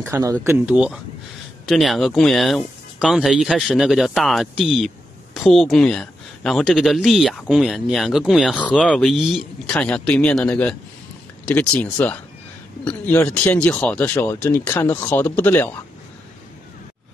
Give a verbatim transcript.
看到的更多。这两个公园，刚才一开始那个叫大地坡公园，然后这个叫丽雅公园，两个公园合二为一。看一下对面的那个这个景色，要是天气好的时候，这里看的好的不得了啊！